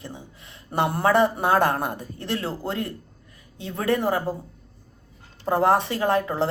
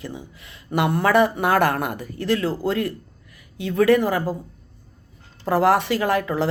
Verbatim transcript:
ക്കുന്നത്. നമ്മുടെ നാടാണ് അത്. ഇതിൽ ഒരു ഇവിടെ എന്ന് പറയുമ്പം പ്രവാസികളായിട്ടുള്ളവർ